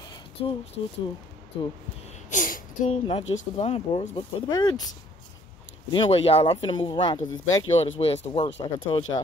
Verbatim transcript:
Tool, tool, tool, tool. Tool, not just for the vine borers, but for the birds. But anyway, y'all, I'm finna move around because this backyard is where it's the worst, like I told y'all.